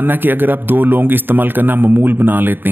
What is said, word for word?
ना कि अगर आप दो लौंग इस्तेमाल करना मामूल बना लेते हैं